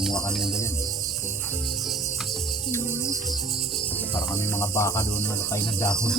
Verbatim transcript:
Mga kanyang ganyan. Hmm. Para kami mga baka doon malakay na dahon.